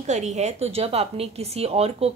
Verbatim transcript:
करी है तो जब आपने किसी और को